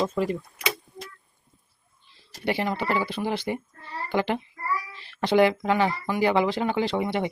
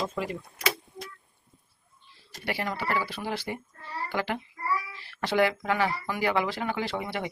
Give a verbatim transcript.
Of করে দিব। দেখেন আমার তরকারিটা কত সুন্দর আসছে কালারটা। আসলে রান্না মন দিয়ে ভালোবাসে রান্না করলে সবই মজা হয়।